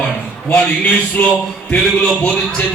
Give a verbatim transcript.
వాళ్ళు ఇంగ్లీష్ లో తెలుగులో బోధించే